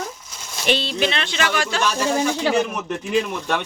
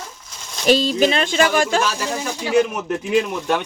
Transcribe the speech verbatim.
এই বেনারসিটা কত? তিনের মধ্যে তিনের মধ্যে আমি